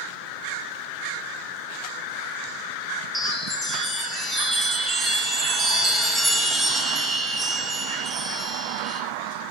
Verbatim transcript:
(no speech)